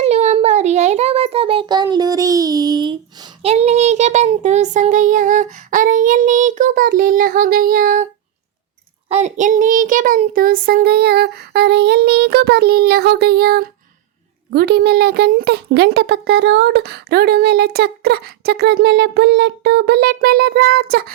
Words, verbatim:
ಅಂಬಾರಿ ಐರಾವತ ಬೇಕಂದ್ಲೂರಿ. ಎಲ್ಲಿಗೆ ಬಂತು ಸಂಗಯ್ಯ ಅರ ಎಲ್ಲಿಗೂ ಬರಲಿಲ್ಲ ಹೊಗಯ್ಯ. ಅರ ಎಲ್ಲಿಗೆ ಬಂತು ಸಂಗಯ್ಯ ಅರ ಎಲ್ಲಿಗೂ ಬರಲಿಲ್ಲ ಹೊಗಯ್ಯ. ಗುಡಿ ಮೇಲೆ ಗಂಟೆ, ಗಂಟೆ ಪಕ್ಕ ರೋಡು, ರೋಡು ಮೇಲೆ ಚಕ್ರ, ಚಕ್ರದ ಮೇಲೆ ಬುಲೆಟ್ಟು, ಬುಲೆಟ್ ಮೇಲೆ ರಾಜ.